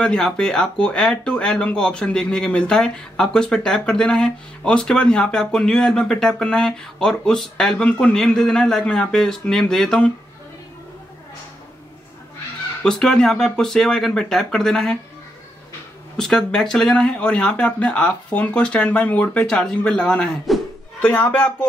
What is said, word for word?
यहाँ पे आपको ऐड टू एल्बम का ऑप्शन देखने को मिलता है, आपको इस पर टैप कर देना है और उसके बाद यहाँ पे आपको न्यू एल्बम पे टैप करना है और उस एल्बम को नेम दे देना है। लाइक मैं यहाँ पे नेम दे देता हूँ। उसके बाद यहाँ पे आपको सेव आइकन पे टैप कर देना है। उसके बाद बैक चले जाना है और यहाँ पे आपने आप फोन को स्टैंड बाय मोड पे चार्जिंग पे लगाना है। तो यहाँ पे आपको